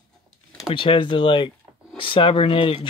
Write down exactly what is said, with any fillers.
which has the like cybernetic